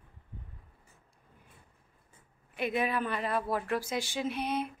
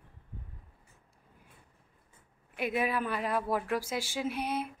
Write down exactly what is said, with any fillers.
इधर हमारा wardrobe section है,